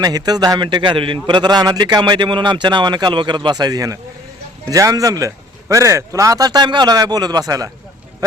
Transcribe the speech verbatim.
नाही इथंच दहा मिनिटं घालवली परत रानातली काम आहे ते म्हणून आमच्या नावानं कालवा करत बसायचं ह्यानं जाम जमलं. बरं तुला आताच टाइम गावला काय बोलत बसायला.